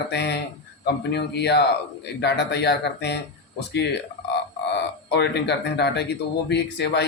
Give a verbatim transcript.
करते हैं कंपनियों की, या एक डाटा तैयार करते हैं उसकी ऑडिटिंग करते हैं डाटा की, तो वो भी एक सेवा